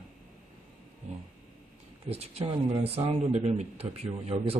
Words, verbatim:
예. 그래서 측정하는 거는 사운드 레벨 미터 뷰, 여기서